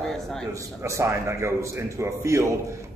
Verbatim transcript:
There's a sign that goes into a field